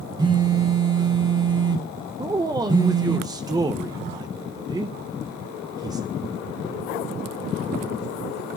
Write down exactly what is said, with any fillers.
Go on with your story, my boy, he said.